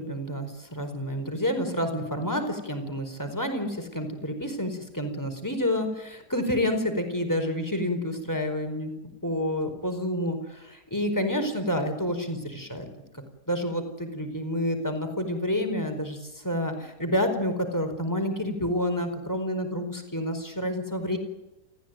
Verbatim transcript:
Да, с разными моими друзьями, у нас разные форматы, с кем-то мы созваниваемся, с кем-то переписываемся, с кем-то у нас видеоконференции такие, даже вечеринки устраиваем по, по Zoom. И, конечно, да, это очень заряжает. Как, даже вот, мы там находим время, даже с ребятами, у которых там маленький ребенок, огромные нагрузки, у нас еще разница во времени.